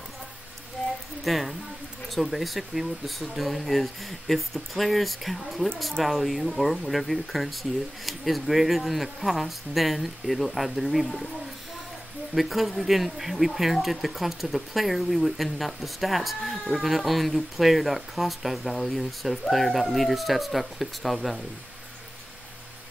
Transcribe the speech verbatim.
Then, so basically what this is doing is, if the player's clicks value, or whatever your currency is, is greater than the cost, then it'll add the rebirth. Because we didn't, we parented the cost to the player, we would, and not the stats, we're going to only do player.cost.value instead of player.leaderstats.clicks.value.